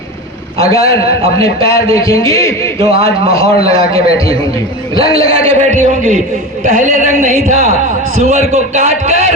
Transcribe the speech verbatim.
अगर अपने पैर देखेंगी तो आज मोहर लगा के बैठी होंगी, रंग लगा के बैठी होंगी। पहले रंग नहीं था, सुअर को काट कर